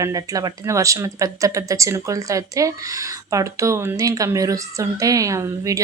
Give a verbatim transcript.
and అట్లా పట్టింది వర్షం అయితే పెద్ద పెద్ద చినుకులతో అయితే పడుతూ ఉంది ఇంకా మెరుస్తుంటే వీడియో